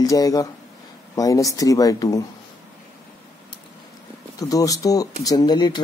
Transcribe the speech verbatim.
मिल जाएगा minus three by two. तो दोस्तों जनरली